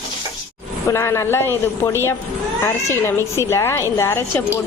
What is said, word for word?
இப்போ நான் நல்லா இது பொடியாக அரைச்சிக்கினேன் மிக்சியில். இந்த அரைச்ச பொடி